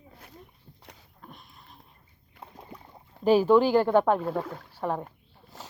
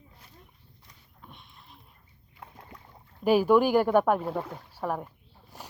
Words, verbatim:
দেই দৌড়িয়ে গেলে কোথাও পারবি না ধরতে শালারে।